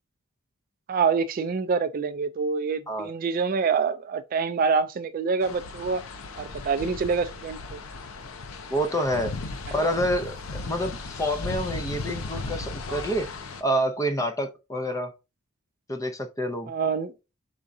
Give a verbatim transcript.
हाँ, एक सिंगिंग का रख लेंगे तो ये हाँ। तीन चीज़ों में अ, टाइम आराम से निकल जाएगा बच्चों का और पता भी नहीं चलेगा स्टूडेंट को, वो तो है। है और ना? अगर मतलब फॉर्म में हम ये भी इंक्लूड कर सक- कर ले, आ, कोई नाटक वगैरह जो देख सकते हैं लोग।